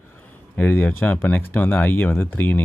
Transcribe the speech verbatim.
எழுதியாச்சா. இப்போ நெக்ஸ்ட்டு வந்து ஐயை வந்து த்ரீ